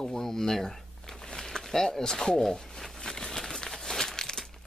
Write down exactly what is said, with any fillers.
room there. That is cool.